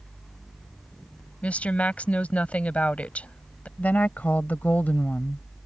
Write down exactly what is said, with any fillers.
Mister Max knows nothing about it. Then I called the Golden One.